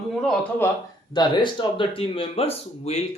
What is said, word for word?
tomorrow, অথবা the rest of the team members will